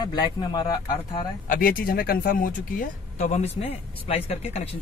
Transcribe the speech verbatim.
Black में हमारा अर्थ आ रहा है। अब ये चीज हमें कंफर्म हो चुकी है, तो अब हम इसमें स्प्लाइस करके कनेक्शन